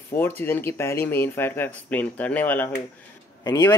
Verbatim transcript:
Fourth season की पहली main fight को एक्सप्लेन करने वाला हूँ। एंड ये